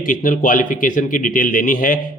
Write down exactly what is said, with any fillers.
vocational qualification की detail देनी है,